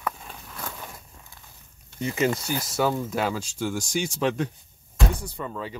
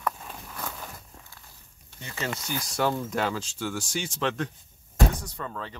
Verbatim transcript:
you can see some damage to the seats, but this is from regular